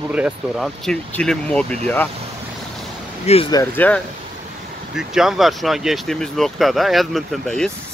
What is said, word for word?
Bu restoran, kilim mobilya, yüzlerce dükkan var şu an geçtiğimiz noktada. Edmonton'dayız.